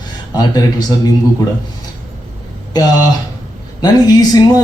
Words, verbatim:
Art director sir ನಿಮಗೂ ಕೂಡ. ನನಗೆ ಈ ಸಿನಿಮಾ